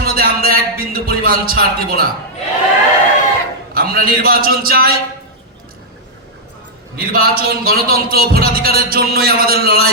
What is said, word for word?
মধ্যে আমরা এক বিন্দু পরিমাণ ছাড় দিব না। আমরা নির্বাচন চাই, নির্বাচন গণতন্ত্র ভোটাধিকারের জন্যই আমাদের লড়াই।